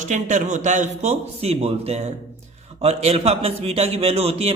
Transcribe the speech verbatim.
Constant term होता है उसको सी बोलते हैं। और अल्फा प्लस बीटा की वैल्यू होती है